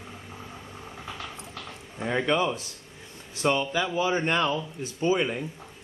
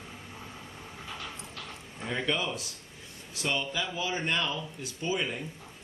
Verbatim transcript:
There it goes. So that water now is boiling,